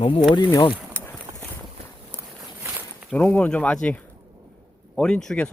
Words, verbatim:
너무 어리면, 요런 거는 좀 아직 어린 축에